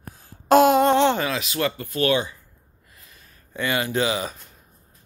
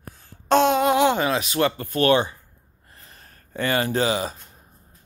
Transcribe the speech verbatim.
ah, and I swept the floor. And uh,